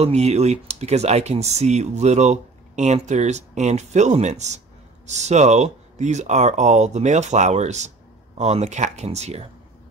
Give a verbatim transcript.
immediately because I can see little anthers and filaments. So these are all the male flowers on the catkins here.